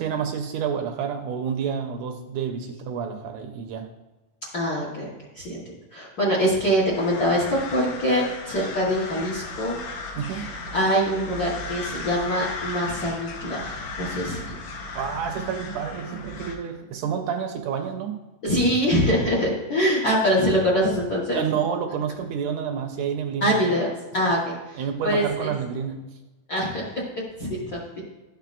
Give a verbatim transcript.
Sí, nada más es ir a Guadalajara o un día o dos de visita a Guadalajara y, y ya. Ah, ok, ok, sí, entiendo. Bueno, es que te comentaba esto porque cerca de Jalisco Ujú. hay un lugar que se llama Mazamitla. No sé si... Ah, ese está bien padre, siempre he querido ir. Son montañas y cabañas, ¿no? Sí. Ah, pero si lo conoces Eh, entonces. No, lo conozco en video nada más, y hay neblina. Ah, videos. Ah, ok. Ahí me puede Pues bajar con la es... neblina. Ah, sí, también.